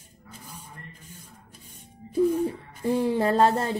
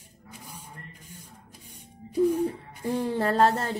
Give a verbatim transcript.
நல்லாதான்